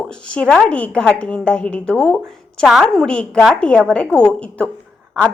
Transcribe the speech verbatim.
ಶಿರಾಡಿ ಘಾಟಿಯಿಂದ ಹಿಡಿದು ಚಾರ್ಮುಡಿ ಘಾಟಿಯವರೆಗೂ ಇತ್ತು.